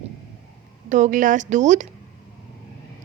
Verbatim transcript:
दो गिलास दूध,